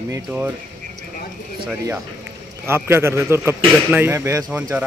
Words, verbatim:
Meet और सरिया। आप क्या कर रहे थे और कब की घटना है? मैं भैंस चरा